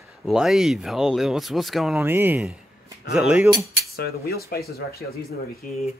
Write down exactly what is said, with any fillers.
lathe. Oh, what's what's going on here? Is that uh, legal? So the wheel spacers are actually, I was using them over here.